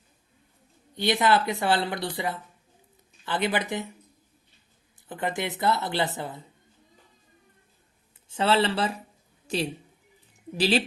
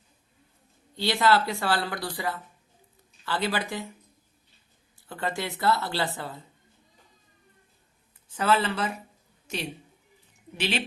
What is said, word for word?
ये था आपके सवाल नंबर दूसरा। आगे बढ़ते हैं और करते हैं इसका अगला सवाल। सवाल नंबर तीन, दिलीप